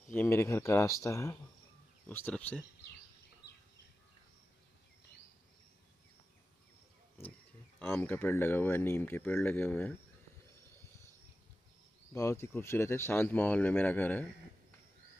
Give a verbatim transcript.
ये मेरे घर का रास्ता है उस तरफ से। आम का पेड़ लगा हुआ है, नीम के पेड़ लगे हुए हैं, बहुत ही खूबसूरत है। शांत माहौल में मेरा घर है।